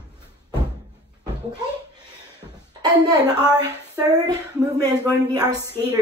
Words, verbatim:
Okay. And then our third movement is going to be our skater